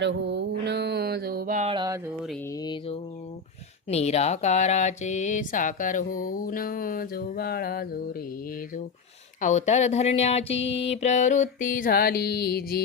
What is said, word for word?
होऊन जो बाळा जो रे जो, निराकाराचे साकार होऊन जो बाळा जो रे जो, अवतार धरण्याची प्रवृत्ती झाली जी